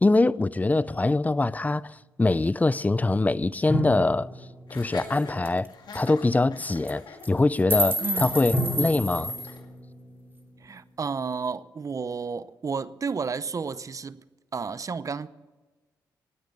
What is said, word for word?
因为我觉得团游的话，它每一个行程每一天的，就是安排，它都比较紧，你会觉得它嗯。会累吗？呃，我我对我来说，我其实呃，像我刚刚